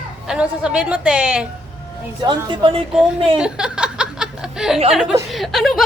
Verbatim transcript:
Ano sasabihin mo, te? Si auntie pa na yung comment. Ano ba? Ano ba?